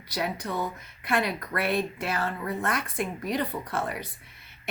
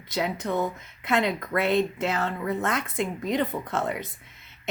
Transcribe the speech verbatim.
gentle, kind of grayed down, relaxing, beautiful colors.